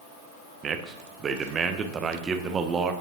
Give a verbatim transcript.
Next, they demanded that I give them a large